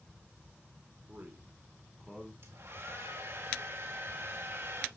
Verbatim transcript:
three. Close.